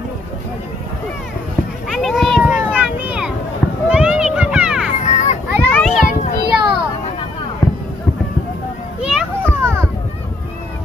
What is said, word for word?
哎，那个也在下面。哎，你看看，好像无人机哦。